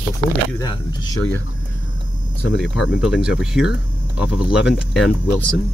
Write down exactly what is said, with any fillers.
Before we do that, I'll just show you some of the apartment buildings over here off of eleventh and Wilson.